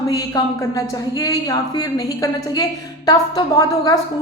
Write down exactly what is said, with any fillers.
हमें ये काम करना चाहिए या फिर नहीं करना चाहिए। टफ तो बहुत होगा, स्कूल